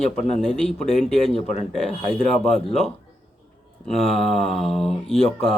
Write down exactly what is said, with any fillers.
చెప్పండి అనేది ఇప్పుడు ఏంటి అని చెప్పారంటే హైదరాబాద్లో ఈ యొక్క